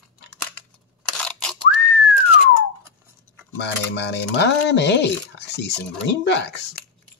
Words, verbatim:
Money, money, money. I see some greenbacks.